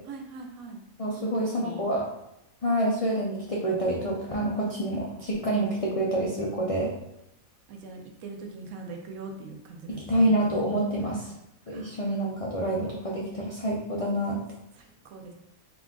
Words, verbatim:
はいはいはい。そう、すごいその子は、はい、スウェーデンに来てくれたりと、あの、こっちにも、実家にも来てくれたりする子で、あ、じゃあ行ってる時にカナダ行くよっていう感じな行きたんですね。いなと思ってます。一緒になんかドライブとかできたら最高だなって。最高です。